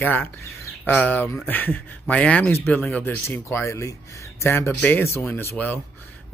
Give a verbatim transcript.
got. Um, Miami's building up their team quietly. Tampa Bay is doing as well.